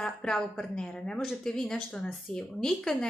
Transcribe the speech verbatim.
pravu partnera. Ne možete vi nešto na silu. Nikad ne